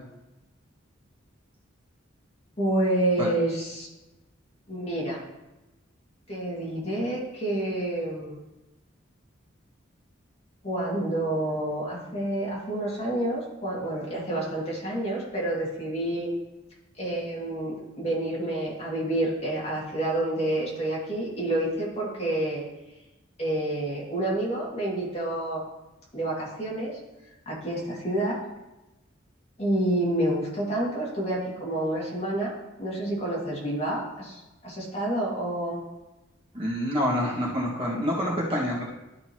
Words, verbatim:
Vale. Pues mira, te diré que cuando hace, hace unos años, cuando, bueno, ya hace bastantes años, pero decidí eh, venirme a vivir eh, a la ciudad donde estoy aquí y lo hice porque eh, un amigo me invitó de vacaciones aquí a esta ciudad y me gustó tanto, estuve aquí como una semana. No sé si conoces Bilbao, ¿has, has estado o...? No, no, no conozco, no conozco España.